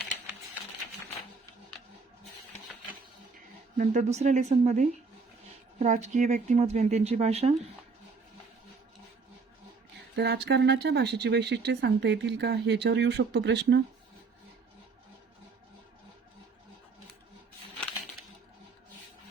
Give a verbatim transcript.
नंतर दुसऱ्या लेसनमध्ये राजकीय व्यक्तिमत्व आणि त्यांची भाषा. तर राजकारणाच्या भाषेची वैशिष्ट्ये सांगता येतील का, ह्याच्यावर येऊ शकतो प्रश्न.